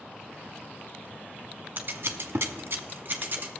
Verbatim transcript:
(no speech)